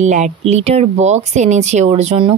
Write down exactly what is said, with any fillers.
litre box এনেছে ওর জন্য